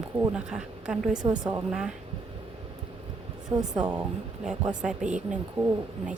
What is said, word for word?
คู่นะคะกันด้วยโซ่สองนะโซ่สองแล้วก็ใส่ไปอีกหนึ่งคู่ใน